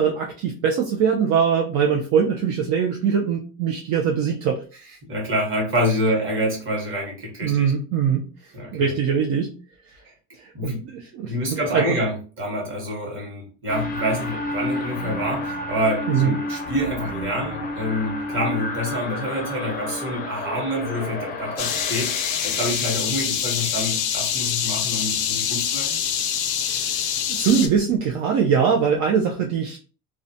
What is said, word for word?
darin aktiv besser zu werden, war, weil mein Freund natürlich das länger gespielt hat und mich die ganze Zeit besiegt hat. Ja klar, hat quasi so Ehrgeiz quasi reingekickt, richtig. Mhm, mhm. Ja, okay. Richtig, richtig. Wie, wie bist du das angegangen damals? Also, ähm, ja, ich weiß nicht, wann es ungefähr war, aber so ein Spiel einfach lernen, ähm, klar, man wird besser und besser mit der Zeit, da gab es so einen Aha-Moment, wo du vielleicht gedacht hast, okay, jetzt habe ich halt auch umgekehrt verstanden, das muss ich machen, um wirklich gut zu sein? Zu einem gewissen Grade ja, weil eine Sache, die ich